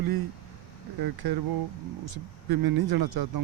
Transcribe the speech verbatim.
खैर वो उस पे मैं नहीं जाना चाहता हूँ।